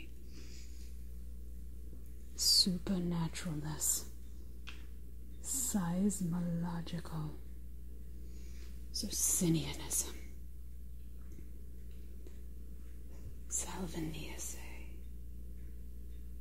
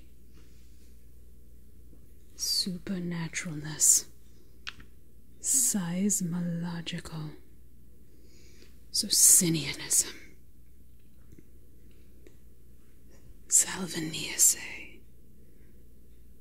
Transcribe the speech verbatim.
Supernaturalness. Seismological. Socinianism. Salviniaceae.